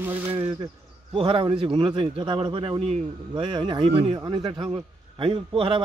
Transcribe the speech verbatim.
पोखरा भने चाहिँ घुम्न चाहिँ जताबाट पनि आउने गए होइन हामी पनि अनेक ठाउँमा हामी पोखरा